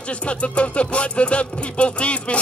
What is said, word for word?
Just cut the throats of blood to them people sees me.